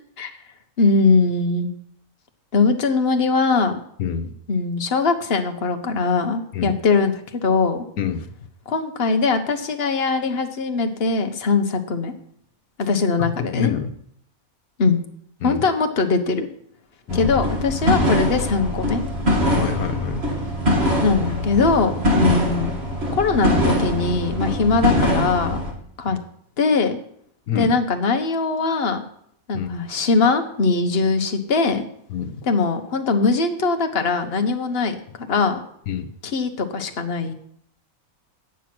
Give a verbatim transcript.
うーん。動物の森は、うん。うん、小学生の頃からやっうん。てるんだけど、うん。今回で私がやり始めてさんさくめ。私の中でね。目なの。うん。うん。本当はもっと出てる。けど、私はこれでさんこめはいはいはなんだけど、うん、コロナの時に、まあ暇だから買って、い。うで、なんん。か内容は、なんかうん。島に移住して、うん。でも本当無人島だから何もないから、うん。木とかしかない